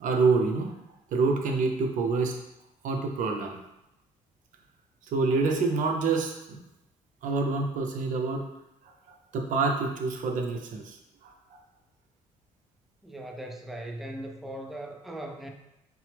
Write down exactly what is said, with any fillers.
a road, you know, the road can lead to progress or to problem. So leadership not just about one person, it's about the path you choose for the nations. Yeah, that's right. And for the uh,